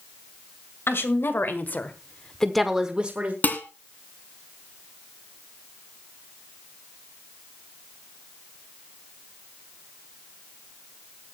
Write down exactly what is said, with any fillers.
I shall never answer. The devil has whispered his...